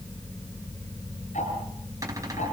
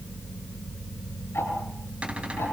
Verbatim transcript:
(no speech)